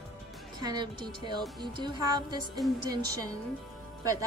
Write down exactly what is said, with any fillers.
kind of detailed. You do have this indentation, but